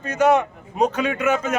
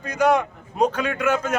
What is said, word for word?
ਦਾ ਮੁੱਖ ਲੀਡਰ ਹੈ।